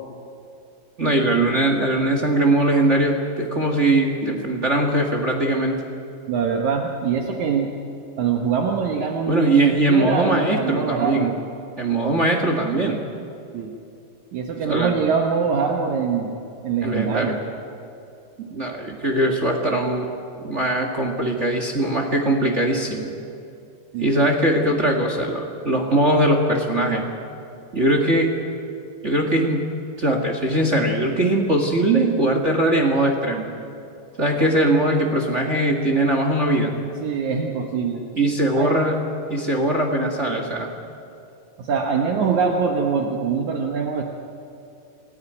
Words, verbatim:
No, y la luna, la luna de sangre en modo legendario es como si te enfrentara a un jefe prácticamente. La verdad. Y eso que cuando jugamos no llegamos Bueno, y, ni y en modo siquiera al maestro modo bajado. también. En modo maestro también. Sí. Y eso que no hemos Solo llegado al modo bajado en, en en legendario. legendario. No, yo creo que eso va a estar aún más complicadísimo, más que complicadísimo. Y Sí. sabes qué, qué otra cosa, Lo- los modos de los personajes. Yo creo que, yo creo que, o sea, te soy sincero, yo creo que es imposible jugar Terraria en modo extremo. ¿Sabes qué es el modo en que el personaje tiene nada más una vida? Sí, es imposible. Y se borra, y se borra apenas sale, o sea, O sea, al menos jugar por default con un personaje modo